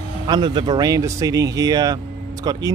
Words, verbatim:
under the veranda seating here. It's got in